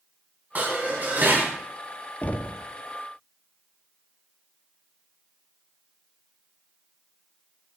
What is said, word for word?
(no speech)